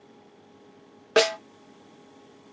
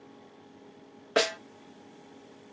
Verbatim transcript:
(no speech)